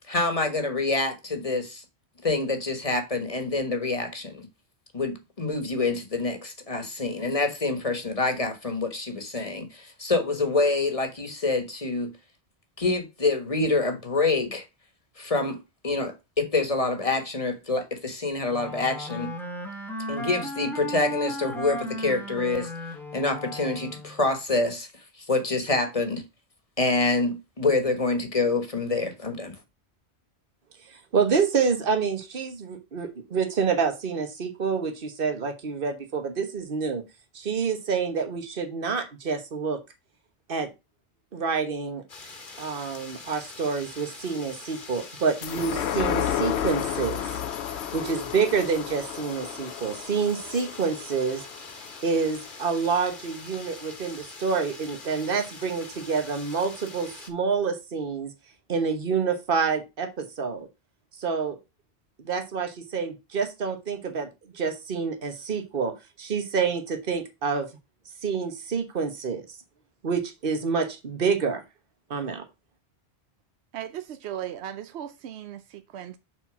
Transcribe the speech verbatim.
how am I going to react to this thing that just happened? And then the reaction would move you into the next uh, scene. And that's the impression that I got from what she was saying. So it was a way, like you said, to give the reader a break from, you know, if there's a lot of action, or if the, if the scene had a lot of action, and gives the protagonist or whoever the character is an opportunity to process what just happened and where they're going to go from there. I'm done. Well, this is, I mean, she's r- written about seeing a sequel, which you said, like you read before, but this is new. She is saying that we should not just look at writing um, our stories with scene and sequel, but use scene sequences, which is bigger than just scene and sequel. Scene sequences is a larger unit within the story, and, and that's bringing together multiple smaller scenes in a unified episode. So that's why she's saying, just don't think about just scene and sequel. She's saying to think of scene sequences, which is much bigger. I'm out. Hey, this is Julie. Uh, this whole scene sequence